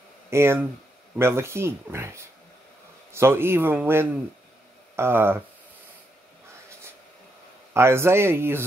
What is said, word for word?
and Malachim. So even when uh, Isaiah uses